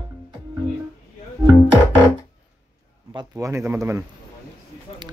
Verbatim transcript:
Empat buah nih teman-teman.